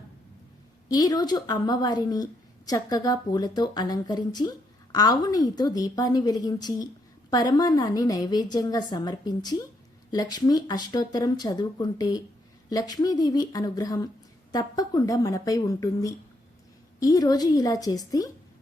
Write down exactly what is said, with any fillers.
ఈరోజు అమ్మవారిని చక్కగా పూలతో అలంకరించి ఆవు నెయ్యితో దీపాన్ని వెలిగించి పరమాన్నాన్ని నైవేద్యంగా సమర్పించి లక్ష్మీ అష్టోత్తరం చదువుకుంటే లక్ష్మీదేవి అనుగ్రహం తప్పకుండా మనపై ఉంటుంది. ఈరోజు ఇలా చేస్తే